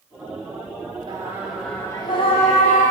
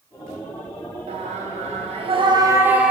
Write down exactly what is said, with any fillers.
(no speech)